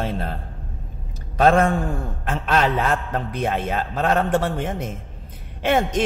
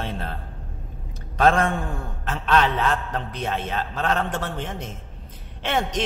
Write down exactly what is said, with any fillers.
na parang ang alat ng biyaya, mararamdaman mo yan eh. And